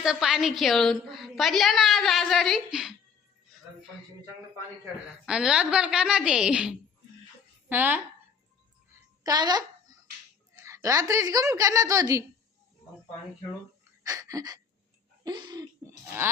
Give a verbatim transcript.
तर पाणी खेळून पडल्या ना आज आजारी आणि रातभर का ना ते हा का ग रात्रीच कमी करण्यात होती पाणी खेळून